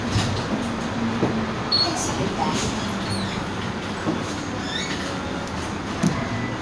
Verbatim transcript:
(no speech)